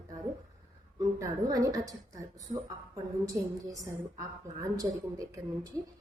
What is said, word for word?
ఉంటారు ఉంటాడు అని అది చెప్తారు. సో అప్పటి నుంచి ఏం చేశారు, ఆ ప్లాన్ జరిగిన దగ్గర నుంచి